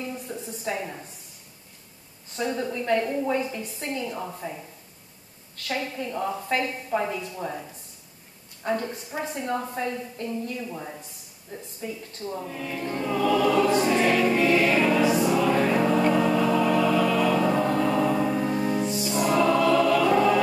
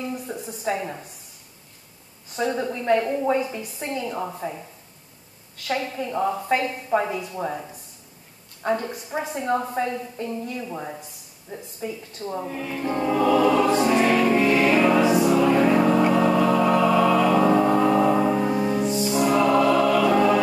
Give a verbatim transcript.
things that sustain us, so that we may always be singing our faith, shaping our faith by these words, and expressing our faith in new words that speak to our world.